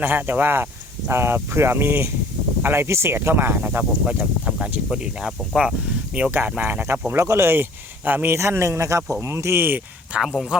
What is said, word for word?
นะฮะแต่ว่าเผื่อมีอะไรพิเศษเข้ามานะครับผมก็จะทำการฉีดพ่นอีกนะครับผมก็มีโอกาสมานะครับผมแล้วก็เลยมีท่านหนึ่งนะครับผมที่ถามผมเข้า